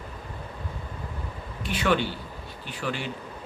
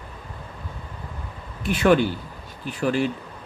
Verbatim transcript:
কিশোরী কিশোরীর